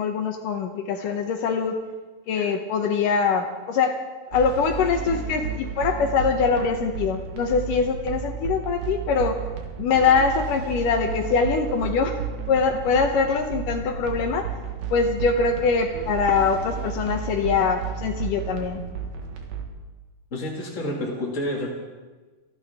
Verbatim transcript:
algunos complicaciones de salud que podría, o sea, a lo que voy con esto es que si fuera pesado ya lo habría sentido. No sé si eso tiene sentido para ti, pero me da esa tranquilidad de que si alguien como yo pueda, pueda hacerlo sin tanto problema, pues yo creo que para otras personas sería sencillo también. ¿No sientes que repercute